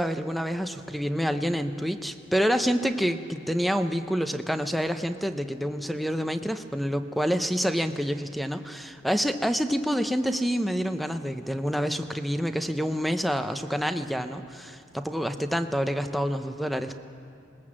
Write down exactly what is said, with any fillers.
alguna vez a suscribirme a alguien en Twitch, pero era gente que, que tenía un vínculo cercano, o sea, era gente de, que- de un servidor de Minecraft, con los cuales sí sabían que yo existía, ¿no? A ese, a ese tipo de gente sí me dieron ganas de, de alguna vez suscribirme, qué sé yo, un mes a, a su canal y ya, ¿no? Tampoco gasté tanto, habré gastado unos dos dólares.